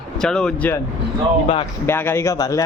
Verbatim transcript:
चलो उज्जैन, बॅगा बिगा भरल्या.